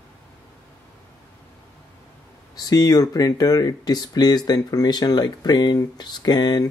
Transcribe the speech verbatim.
See your printer. It displays the information like print, scan,